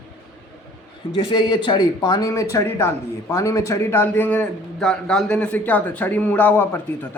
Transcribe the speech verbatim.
जैसे ये छड़ी, पानी में छड़ी डाल दिए, पानी में छड़ी डाल देंगे, डाल देने से क्या होता है, छड़ी मुड़ा हुआ प्रतीत होता है।